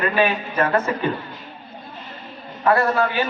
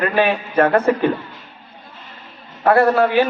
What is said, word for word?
ಎರಡನೇ ಜಾಗ ಸಿಕ್ಕಿಲ್ಲ. ಹಾಗಾದ್ರೆ ನಾವೇನು